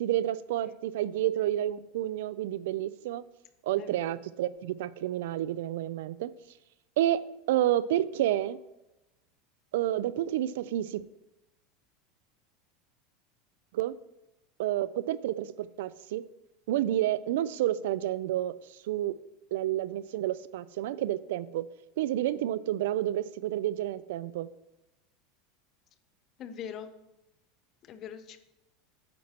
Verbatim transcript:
ti teletrasporti, fai dietro, gli dai un pugno, quindi bellissimo, oltre a tutte le attività criminali che ti vengono in mente. E eh, perché eh, dal punto di vista fisico, eh, poter teletrasportarsi vuol dire non solo stare agendo sulla la dimensione dello spazio, ma anche del tempo. Quindi se diventi molto bravo dovresti poter viaggiare nel tempo. È vero, è vero, ci